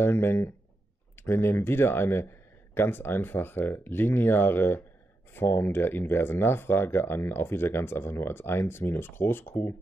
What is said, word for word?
Mengen. Wir nehmen wieder eine ganz einfache lineare Form der inversen Nachfrage an, auch wieder ganz einfach nur als eins minus Groß Q.